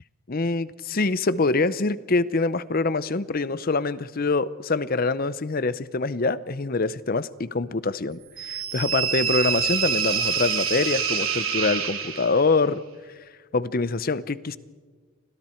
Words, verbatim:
Mm, sí, se podría decir que tiene más programación, pero yo no solamente estudio, o sea, mi carrera no es ingeniería de sistemas y ya, es ingeniería de sistemas y computación. Entonces, aparte de programación, también damos otras materias como estructura del computador, optimización, que quis-